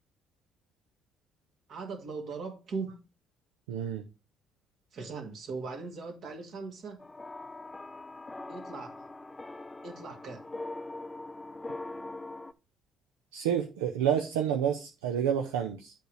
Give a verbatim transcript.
عدد لو ضربته مم. في خمس وبعدين زودت عليه خمسة يطلع يطلع كام؟ صفر. لا استنى بس، الإجابة خمس.